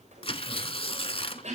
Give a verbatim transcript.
(no speech)